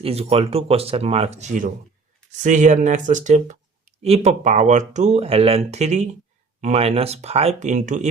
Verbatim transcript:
is equal to question mark zero. See here next step. If power two ln three minus five into